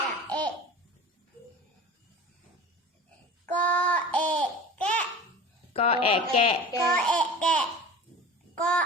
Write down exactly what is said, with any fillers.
เอะกอเอะแกะกอแอะแกะกอแอะแกะกอ